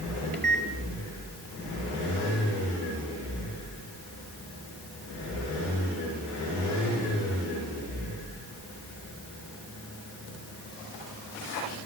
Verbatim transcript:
(no speech)